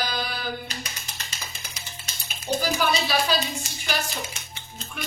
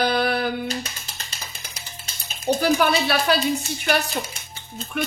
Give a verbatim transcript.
Euh, on peut me parler de la fin d'une situation.